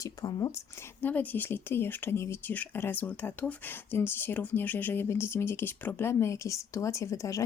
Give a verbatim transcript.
Ci pomóc, nawet jeśli Ty jeszcze nie widzisz rezultatów, więc dzisiaj również, jeżeli będziecie mieć jakieś problemy, jakieś sytuacje, wydarzenia,